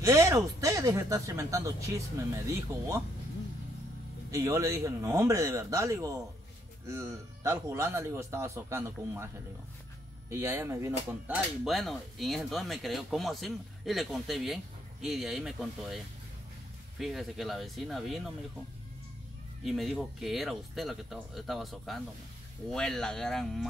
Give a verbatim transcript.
Pero ustedes están cementando chisme, me dijo, ¿vos? Y yo le dije, no hombre, de verdad, le digo, tal Julana, le digo, estaba socando con un maje, le digo. Y ella me vino a contar, y bueno, y en ese entonces me creyó, ¿cómo así? Y le conté bien, y de ahí me contó ella. Fíjese que la vecina vino, me dijo, y me dijo que era usted la que estaba, estaba socando. Fue la gran madre.